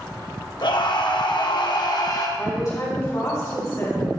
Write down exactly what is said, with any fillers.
By the time the frost had set,